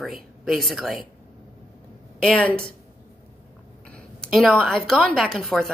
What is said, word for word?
basically. And, you know, I've gone back and forth